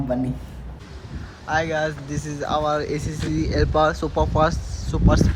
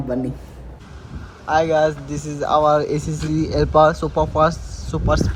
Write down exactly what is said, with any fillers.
ಬನ್ನಿ. Hi guys, this is our S S C Elpa super fast super